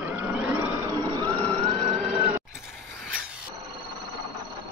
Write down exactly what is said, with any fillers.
(no speech)